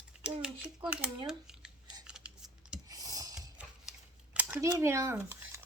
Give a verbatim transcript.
좀 쉽거든요. 그립이랑